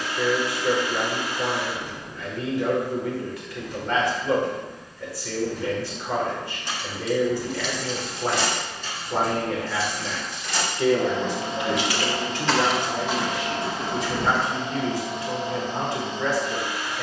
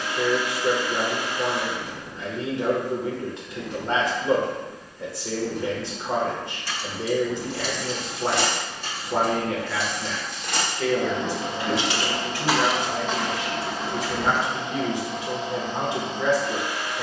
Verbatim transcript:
carriage swept round the corner, I leaned out of the window to take the last look at Sailor Ben's cottage, and there was the Admiral's flag, flying at half-mast. Sailor was crying out to continue our flying mission, which would have to be used until he had mounted the breastwork